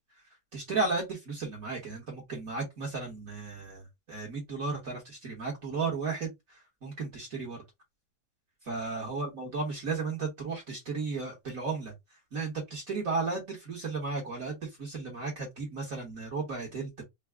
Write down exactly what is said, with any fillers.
تشتري على قد الفلوس اللي معاك. يعني انت ممكن معاك مثلا آه، آه، مية دولار تعرف تشتري، معاك دولار واحد ممكن تشتري برضه. فهو الموضوع مش لازم انت تروح تشتري بالعملة، لا انت بتشتري بقى على قد الفلوس اللي معاك، وعلى قد الفلوس اللي معاك هتجيب مثلا ربع تلت